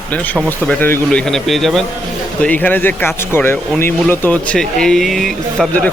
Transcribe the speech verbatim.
সমস্ত ব্যাটারিগুলো এখানে পেয়ে যাবেন। তো এখানে যে কাজ করে উনি মূলত হচ্ছে এই সাবজেক্টে